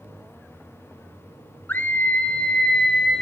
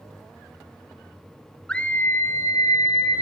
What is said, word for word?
(no speech)